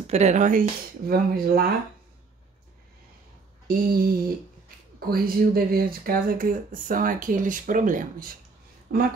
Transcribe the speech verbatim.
super-heróis, vamos lá e corrigir o dever de casa, que são aqueles problemas. Uma